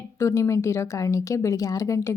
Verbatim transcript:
tournament ಇರೋ ಕಾರಣಕ್ಕೆ ಬೆಳಿಗ್ಗೆ ಆರು ಗಂಟೆಗೆ